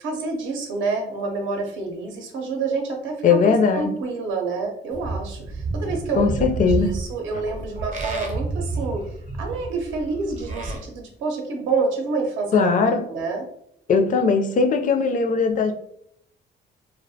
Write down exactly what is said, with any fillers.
fazer disso, né, uma memória feliz, isso ajuda a gente até a É ficar mais verdade, tranquila, né, eu acho. Toda vez que eu com lembro certeza. disso, eu lembro de uma forma muito, assim, alegre, feliz, de no sentido de: "Poxa, que bom, eu tive uma infância Claro, feliz", né. eu também, sempre que eu me lembro de da